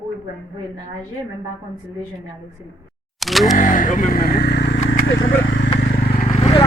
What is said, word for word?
Oui, oui, oui, nagé, même pas quand il déjeune avec lui. Oui, oui, même, même.